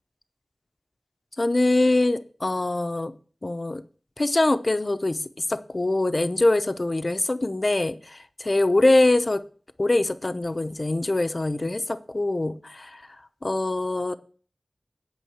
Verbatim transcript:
저는 어, 뭐 패션 업계에서도 있, 있었고 엔조에서도 일을 했었는데 제일 오래에서 오래 있었다는 적은 이제 엔조에서 일을 했었고 어